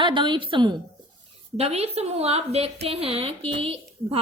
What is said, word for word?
द्वीप समूह। द्वीप समूह आप देखते हैं कि